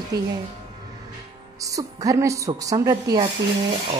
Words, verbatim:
है, सुख घर में सुख समृद्धि आती है